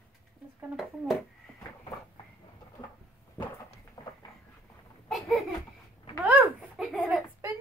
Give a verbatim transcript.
Mas ka na pungo. Move!